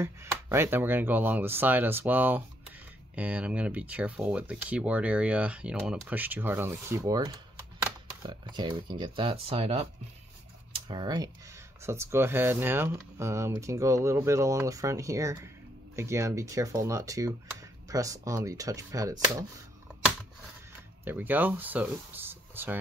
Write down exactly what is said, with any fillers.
right? Then we're going to go along the side as well. And I'm going to be careful with the keyboard area. You don't want to push too hard on the keyboard. But okay, we can get that side up. All right, so let's go ahead now. Um, we can go a little bit along the front here. Again, be careful not to press on the touchpad itself. There we go. So, oops, sorry.